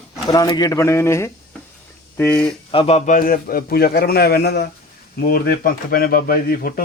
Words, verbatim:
ਪੁਰਾਣੇ ਗੇਟ ਬਣੇ ਹੋਏ ਨੇ ਇਹ। ਤੇ ਆ ਬਾਬਾ ਜੀ ਪੂਜਾ ਘਰ ਬਣਾਇਆ ਵਾ ਇਹਨਾਂ ਦਾ, ਮੋਰ ਦੇ ਪੰਖ ਪਏ ਨੇ, ਬਾਬਾ ਜੀ ਦੀ ਫੋਟੋ